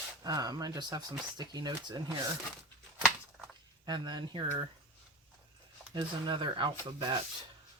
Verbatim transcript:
Um, I just have some sticky notes in here. And then here is another alphabet